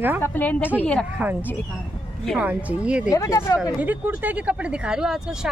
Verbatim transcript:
Plane देखो ये रखा। हाँ जी हाँ जी, ये देखिए दीदी कुर्ते के कपड़े दिखा रही हो आजकल।